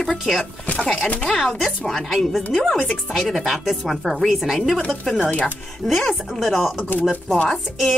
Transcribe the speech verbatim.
Super cute. Okay, and now this one, I was, knew I was excited about this one for a reason. I knew it looked familiar. This little lip gloss is